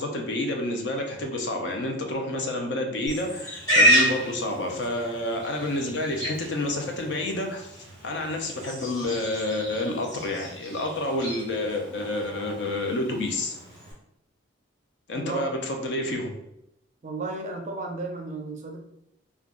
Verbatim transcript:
المحافظات البعيدة بالنسبة لك هتبقى صعبة، يعني انت تروح مثلا بلد بعيدة فدي برضه صعبة. فأنا بالنسبة لي في حتة المسافات البعيدة، أنا عن نفسي بحب ال- القطر، يعني القطر أو ال- الأتوبيس. أنت بقى اه بتفضل إيه فيهم؟ والله انا طبعا دايما يعني صديق